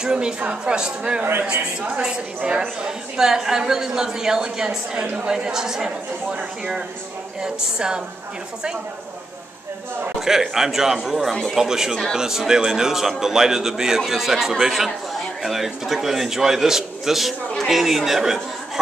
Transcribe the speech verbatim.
drew me from across the room was the simplicity there, but I really love the elegance and the way that she's handled the water here. It's um, a beautiful thing. Okay, I'm John Brewer. I'm the publisher of the Peninsula Daily News. I'm delighted to be at this exhibition, and I particularly enjoy this this painting there.